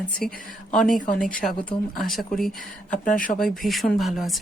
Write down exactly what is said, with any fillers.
আছি অনেক অনেক স্বাগতম। আশা করি আপনারা সবাই ভীষণ ভালো আছেন।